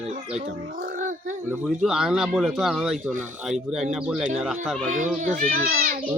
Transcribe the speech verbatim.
যাইতাম না বলে পুরি তো আনা বলে তো আনা যাইতো না আইপুরে আইনা বলে আইনা রাস্তার বাজেও গেছে কি